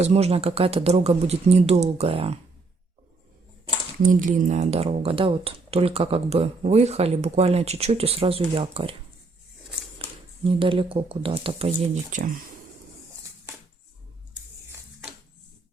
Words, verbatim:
Возможно, какая-то дорога будет недолгая, не длинная дорога, да, вот только как бы выехали, буквально чуть-чуть и сразу якорь. Недалеко куда-то поедете.